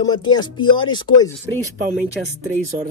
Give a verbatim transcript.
Tem as piores coisas, principalmente às três horas